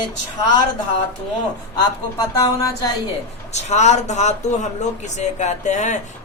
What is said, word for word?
क्षार धातुओं, आपको पता होना चाहिए क्षार धातु हम लोग किसे कहते हैं।